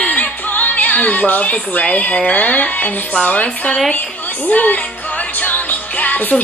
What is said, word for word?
I love the gray hair and the flower aesthetic. Ooh. This was